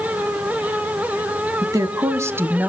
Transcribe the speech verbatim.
Their course did not